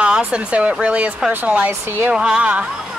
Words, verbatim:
Awesome, so it really is personalized to you, huh?